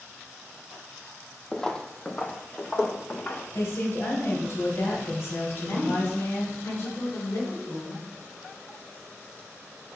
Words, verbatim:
They seemed unable to adapt themselves to the noisy man.